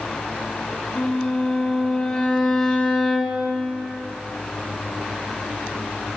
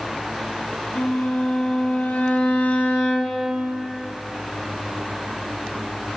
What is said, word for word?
(no speech)